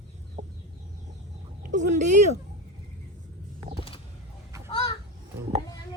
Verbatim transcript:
Ndio.